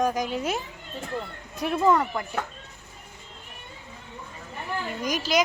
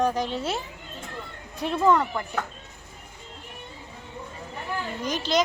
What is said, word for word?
கையில் இது திருபுவனம் பட்டு வீட்டிலே